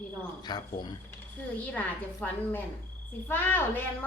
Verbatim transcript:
พี่น้องครับผมคืออีหลาจะฝันแม่นสิฟ้าวแลน